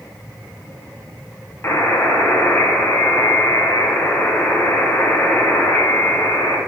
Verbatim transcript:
(no speech)